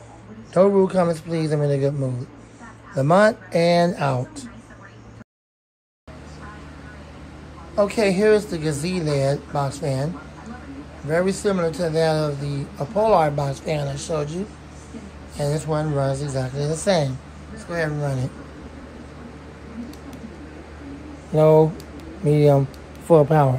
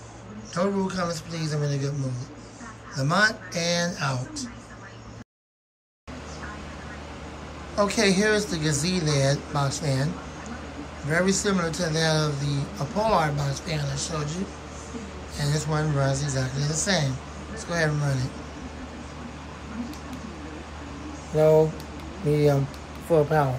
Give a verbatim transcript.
Total Rule comments, please. I'm in a good mood. Lamont and out. Okay, here is the Gazelle box fan. Very similar to that of the Polar box fan I showed you. And this one runs exactly the same. Let's go ahead and run it. Low, medium, full power.